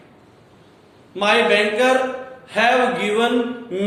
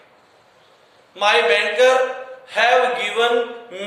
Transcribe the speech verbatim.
My banker have given